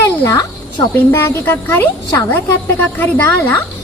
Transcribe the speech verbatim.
එල්ලා shopping bag එකක් හරි shower cap එකක් හරි දාලා